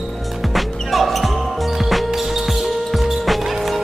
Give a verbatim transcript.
(no speech)